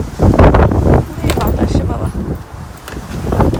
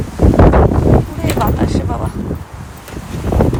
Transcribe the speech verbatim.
পুরে বাতাসে বাবা।